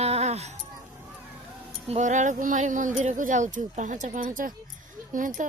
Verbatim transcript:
बराल कुमारी मंदिर को जाऊँ पाँच पाँच नुहे तो